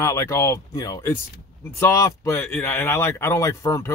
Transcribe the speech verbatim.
not like all, you know, it's soft, but, you know, and I like, I don't like firm pillows.